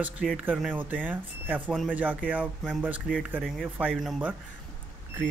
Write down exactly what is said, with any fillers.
Create करने होते हैं। एफ वन में जाके आप मेंबर्स क्रिएट करेंगे, फाइव नंबर